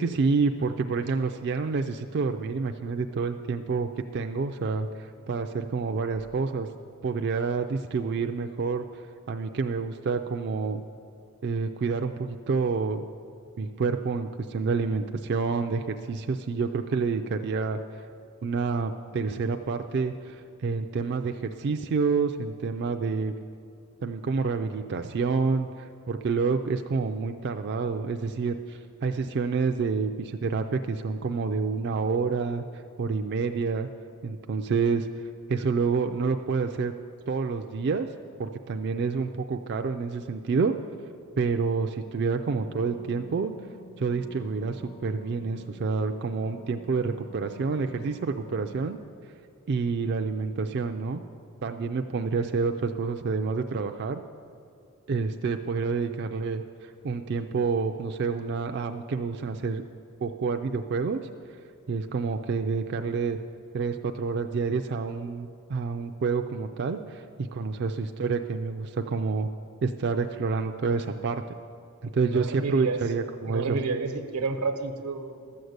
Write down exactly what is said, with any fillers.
Que sí, porque por ejemplo, si ya no necesito dormir, imagínate todo el tiempo que tengo, o sea, para hacer como varias cosas. Podría distribuir mejor a mí que me gusta como eh, cuidar un poquito mi cuerpo en cuestión de alimentación, de ejercicios, y yo creo que le dedicaría una tercera parte en temas de ejercicios, en tema de también como rehabilitación, porque luego es como muy tardado, es decir, hay sesiones de fisioterapia que son como de una hora, hora y media, entonces eso luego no lo puede hacer todos los días, porque también es un poco caro en ese sentido, pero si tuviera como todo el tiempo, yo distribuiría súper bien eso, o sea, como un tiempo de recuperación, ejercicio, recuperación y la alimentación, ¿no? También me pondría a hacer otras cosas además de trabajar. Este, podría dedicarle un tiempo, no sé, una, a que me gustan hacer o jugar videojuegos, y es como que dedicarle tres, cuatro horas diarias a un, a un juego como tal y conocer su historia, que me gusta como estar explorando toda esa parte. Entonces yo No sí dirías, aprovecharía como no eso. diría que siquiera un ratito